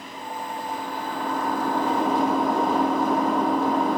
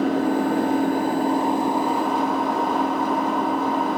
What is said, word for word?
(no speech)